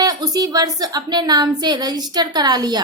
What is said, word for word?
उसी वर्ष अपने नाम से रजिस्टर करा लिया।